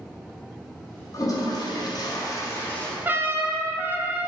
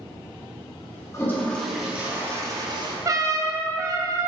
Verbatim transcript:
(no speech)